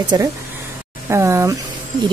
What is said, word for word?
temperature